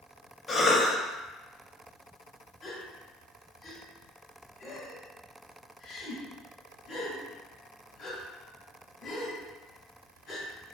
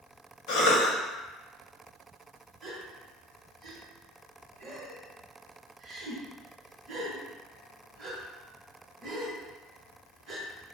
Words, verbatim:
(no speech)